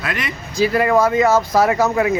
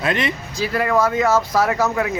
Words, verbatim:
है जी? जीतने के बाद ही आप सारे काम करेंगे?